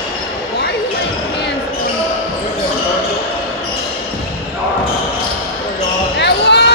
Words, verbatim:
Why are you laying hands on? That one!